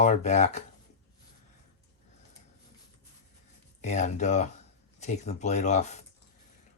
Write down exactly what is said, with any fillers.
collar back and uh, taking the blade off